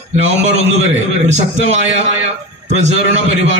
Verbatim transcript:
November ഒന്ന് വരെ ഒരു ശക്തമായ പ്രചാരണ പരിപാടി